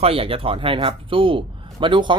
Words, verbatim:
ค่อยอยากจะถอนให้นะครับสู้มาดูของ